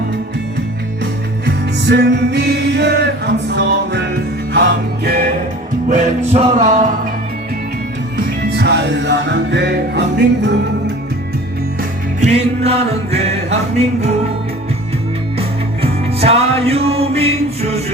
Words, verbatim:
승리의 함성을 함께 외쳐라. 찬란한 대한민국, 빛나는 대한민국, 자유민주주의